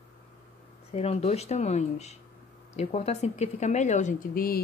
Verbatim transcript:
Serão dois tamanhos. Eu corto assim porque fica melhor, gente, de